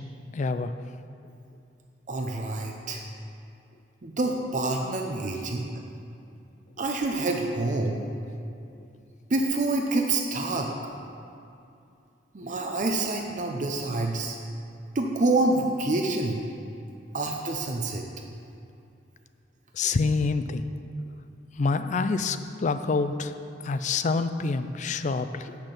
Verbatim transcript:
Yeah, All right. Though partner aging, I should head home before it gets dark. My eyesight now decides to go on vacation after sunset. same thing. My eyes clock out at seven p m sharply.